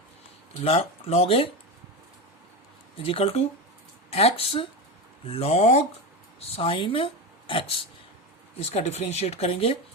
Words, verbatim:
log a is equal to x log sin x, इसका differentiate करेंगे